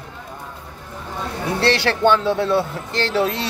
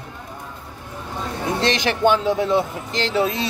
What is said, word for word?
Invece quando ve lo chiedo io